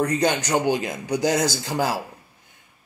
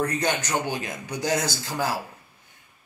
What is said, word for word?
or he got in trouble again, but that hasn't come out.